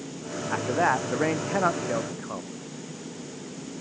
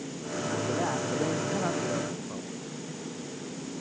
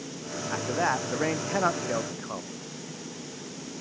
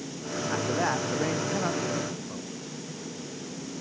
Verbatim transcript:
After that, the rain cannot fail to come.